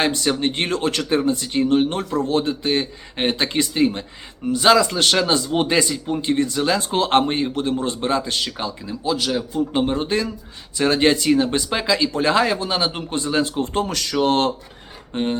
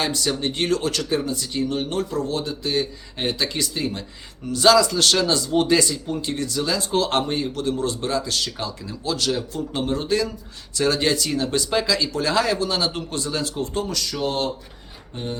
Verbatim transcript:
в неділю о чотирнадцятій нуль нуль проводити е, такі стріми. Зараз лише назву десять пунктів від Зеленського, а ми їх будемо розбирати з Чекалкіним. Отже, пункт номер один – це радіаційна безпека, і полягає вона, на думку Зеленського, в тому, що е,